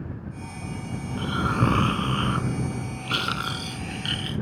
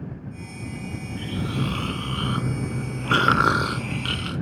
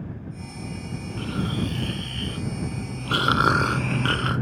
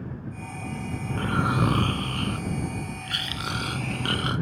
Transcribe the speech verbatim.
(no speech)